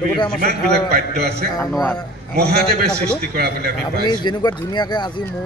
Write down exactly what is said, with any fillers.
যিমানবিলাক বাদ্য আছে মহাদেৱে সৃষ্টি কৰা বুলি আমি পাইছোঁ। আপুনি যেনেকুৱা ধুনীয়াকৈ আজি